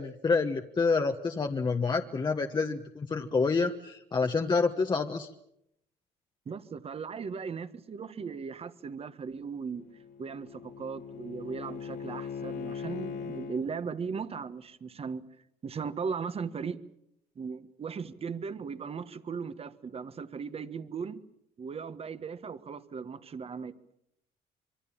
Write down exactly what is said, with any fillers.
الفرق اللي بتعرف تصعد من المجموعات كلها بقت لازم تكون فرق قويه علشان تعرف تصعد اصلا. بس فاللي عايز بقى ينافس يروح يحسن بقى فريقه وي... ويعمل صفقات وي... ويلعب بشكل احسن، عشان اللعبه دي متعه. مش مش هن... مش هنطلع مثلا فريق وحش جدا ويبقى الماتش كله متقفل بقى، مثلا الفريق ده يجيب جون ويقعد بقى يدافع وخلاص كده الماتش بقى مات.